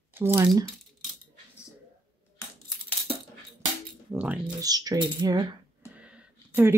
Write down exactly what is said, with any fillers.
one line is straight here, thirty